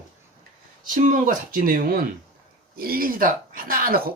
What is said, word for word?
신문과 잡지 내용은 일일이 다 하나하나